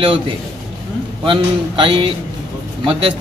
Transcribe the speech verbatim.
होते पण काही मध्यस्थ